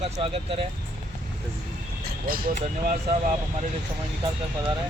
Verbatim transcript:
का स्वागत करें। बहुत बहुत धन्यवाद साहब, आप हमारे लिए समय निकाल कर पधारे।